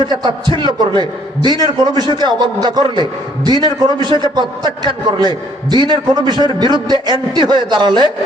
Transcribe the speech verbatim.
তাচ্ছিল্য করলে, দ্বীনের কোনো বিষয়কে অবজ্ঞা করলে, দ্বীনের কোনো বিষয়কে প্রত্যাখ্যান করলে, দ্বীনের কোনো বিষয়ের বিরুদ্ধে অ্যান্টি হয়ে দাঁড়ালে